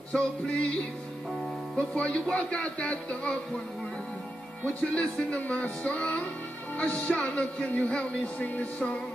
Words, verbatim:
So please, before you walk out that door, one word, would you listen to my song? Ashana, can you help me sing this song?